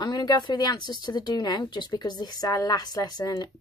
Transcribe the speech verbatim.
I'm going to go through the answers to the do now, just because this is our last lesson